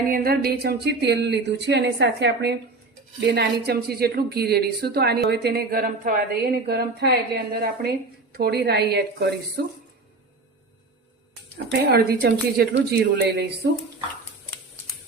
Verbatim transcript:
આની અંદર બે ચમચી તેલ લીધું છે અને સાથે આપણે બે નાની ચમચી જેટલું ઘી રેડીશું. તો આની હવે તેને ગરમ થવા દઈએ અને ગરમ થાય એટલે અંદર આપણે થોડી રાઈ એડ કરીશું. આપણે અડધી ચમચી જેટલું જીરું લઈ લઈશું.